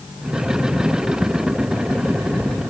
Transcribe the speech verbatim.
(no speech)